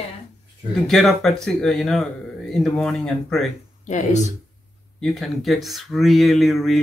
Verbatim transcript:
Yeah. To get up at uh, you know in the morning and pray. Yeah, it's. You can get really, really.